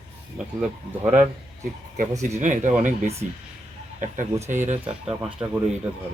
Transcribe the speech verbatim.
মতলব ধরার যে ক্যাপাসিটি না এটা অনেক বেশি, একটা গোছাই এরা চারটা পাঁচটা করে এটা ধরে।